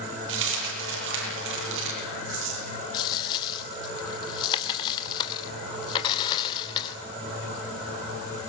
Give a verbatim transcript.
(no speech)